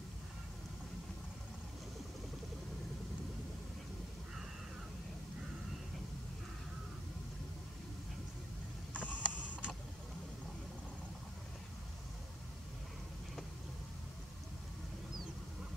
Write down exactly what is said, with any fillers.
(no speech)